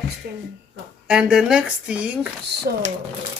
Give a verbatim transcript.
Next thing. Oh. And the next thing. So.